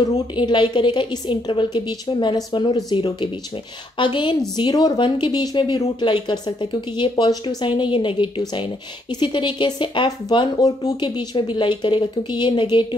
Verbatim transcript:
Root lie करेगा इस interval के बीच में, माइनस वन और जीरो के बीच में। अगेन जीरो और वन के बीच में भी रूट लाई कर सकता है क्योंकि ये पॉजिटिव साइन है, ये नेगेटिव साइन है। इसी तरीके से एफ वन और टू के बीच में भी लाई करेगा क्योंकि ये नेगेटिव